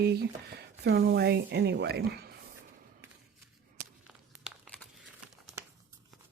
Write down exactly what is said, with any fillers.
be thrown away anyway.